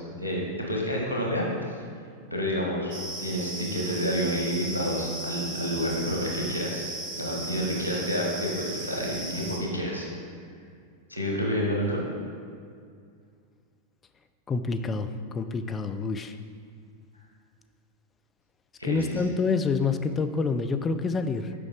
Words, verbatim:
eh, te puedes quedar en Colombia, pero digamos, eh, si quieres salir de avión e ir limitados al, al lugar de Colombia que quieras, o sea, el dinero que quieras te da, te puedes estar ahí el tiempo que quieras. ¿Sí prefieres lo otro? Complicado, complicado. Uy. Es que no es tanto eso, es más que todo Colombia. Yo creo que salir.